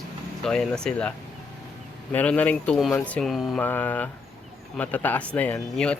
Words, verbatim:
So ayan na sila. Meron na ring two months yung ma matataas na yan. Yung